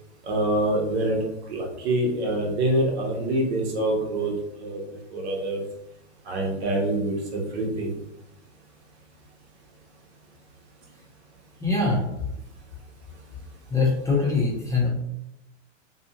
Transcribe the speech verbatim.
Uh, they're lucky. Uh, they were early. They saw growth uh, before others, and timing beats everything. Yeah, that's totally. And